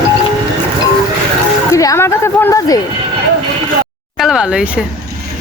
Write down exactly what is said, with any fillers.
কি রে আমার কাছে ফোন বাজে? কাল ভালো হইছে।